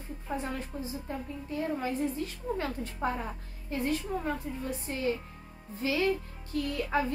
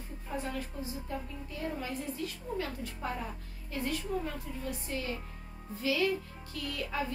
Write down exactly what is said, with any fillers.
fico fazendo as coisas o tempo inteiro, mas existe um momento de parar. Existe um momento de você ver que a vida